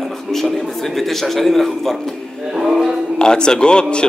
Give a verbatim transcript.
אנחנו שנים, עשרים ותשע שנים אנחנו כבר פה. ההצגות של